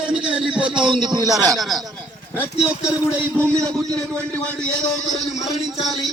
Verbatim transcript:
వెళ్ళిపోతా ఉంది పిల్లరా. ప్రతి ఒక్కరు కూడా ఈ భూమి మీద పుట్టినటువంటి వాడు ఏదో ఒక రోజు మరణించాలి.